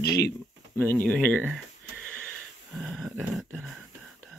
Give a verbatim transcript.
Jeep menu here. Uh, da, da, da, da, da.